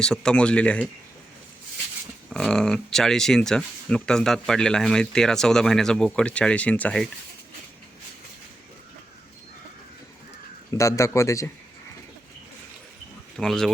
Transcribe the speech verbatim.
स्वतः मोजलेली आहे चाळीस इंच, नुकताच दात पाडलेला आहे, म्हणजे तेरा चौदा महिन्याचा बोकड, चाळीस इंच हाईट. दात दाखवा त्याचे तुम्हाला जवळ.